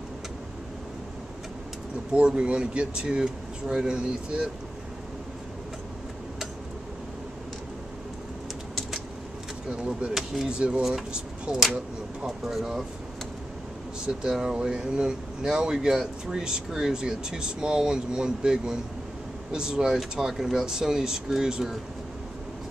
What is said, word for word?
The board we want to get to is right underneath it. Got a little bit of adhesive on it, just pull it up and it'll pop right off. Set that out of the way. And then now we've got three screws. We got two small ones and one big one. This is what I was talking about. Some of these screws are